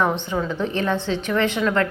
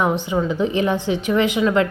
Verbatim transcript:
అవసరం ఉండదు. ఇలా సిచ్యువేషన్ బట్టి